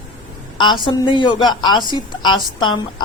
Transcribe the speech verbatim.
आसन्नयोगा आसीत् आस्ताम्